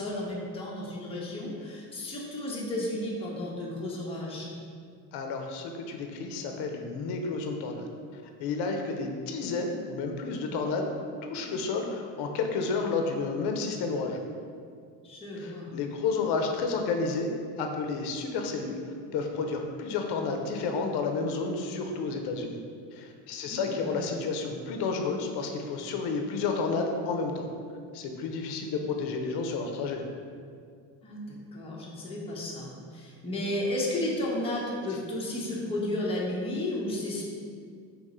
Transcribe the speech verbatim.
en même temps dans une région, surtout aux États-Unis pendant de gros orages? Alors, ce que tu décris s'appelle une éclosion de tornades. Et il arrive que des dizaines ou même plus de tornades touchent le sol en quelques heures lors d'un même système orageux. Je vois. Les gros orages très organisés, appelés supercellules, peuvent produire plusieurs tornades différentes dans la même zone, surtout aux États-Unis. C'est ça qui rend la situation plus dangereuse parce qu'il faut surveiller plusieurs tornades en même temps. C'est plus difficile de protéger les gens sur leur trajet. Ah d'accord, je ne savais pas ça. Mais est-ce que les tornades peuvent aussi se produire la nuit ou c'est